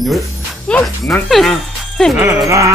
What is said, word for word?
난